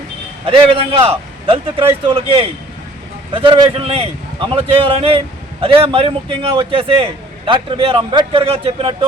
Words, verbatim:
అదేవిధంగా దళిత క్రైస్తవులకి రిజర్వేషన్ని అమలు చేయాలని, అదే మరి ముఖ్యంగా వచ్చేసి డాక్టర్ బిఆర్ అంబేద్కర్ గారు చెప్పినట్టు